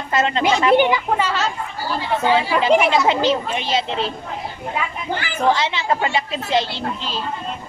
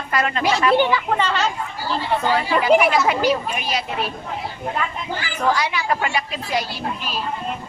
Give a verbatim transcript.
karon na dili na kunahan. So dili na pen may area diri. So ana ka productive si I M G.